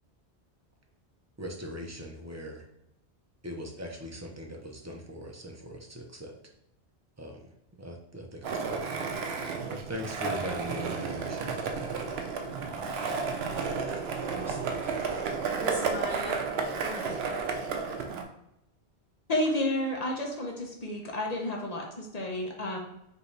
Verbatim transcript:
restoration where it was actually something that was done for us and for us to accept. Um, I, I think it's thanks for inviting me. Hey there, I just wanted to speak. I didn't have a lot to say. Um,